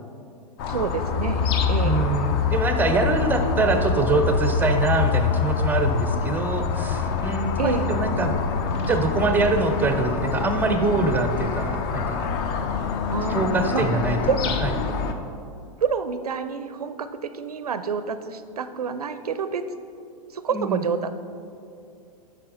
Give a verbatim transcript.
そうですね、えー、でもなんかやるんだったらちょっと上達したいなみたいな気持ちもあるんですけど、うん、とはいってもなんかじゃあどこまでやるのって言われた時になんかあんまりゴールがっていうか評価視点がないというか、はい、プロみたいに本格的には上達したくはないけど別そこそこ上達、うん